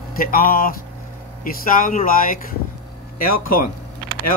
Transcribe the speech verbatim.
Uh, it sounds like aircon.